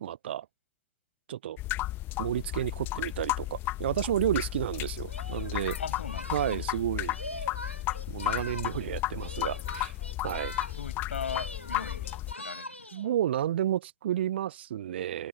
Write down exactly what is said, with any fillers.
またちょっと盛り付けに凝ってみたりとか。いや私も料理好きなんですよ。なんで、はい、すごいもう長年料理をやってますが、はい。どういった料理作られるんですか？もう何でも作りますね。